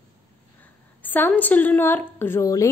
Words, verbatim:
Some children are rolling